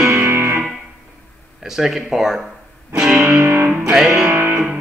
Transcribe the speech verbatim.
That second part, G, A,